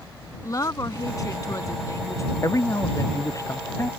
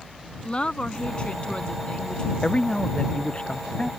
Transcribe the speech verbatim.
Love or hatred toward the thing? Every now and then he would come to pass.